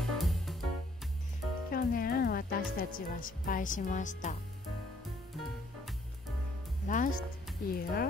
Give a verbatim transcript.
去年私たちは失敗しました。Last year